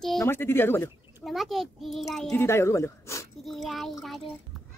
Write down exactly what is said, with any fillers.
नमस्ते दिदीहरु भन्नु। नमस्ते दिदी दाइहरु भन्नु। दिदी दाइहरु भन्नु।